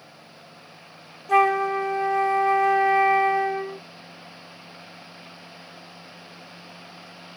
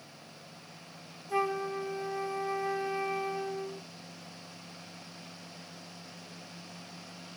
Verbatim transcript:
(no speech)